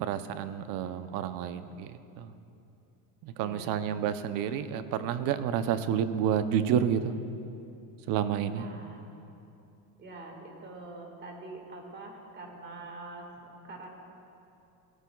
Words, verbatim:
perasaan, eee, orang lain gitu. Nah kalau misalnya Mbak sendiri, eee, pernah nggak merasa sulit buat jujur gitu, selama ini? Ya itu tadi apa, karena sekarang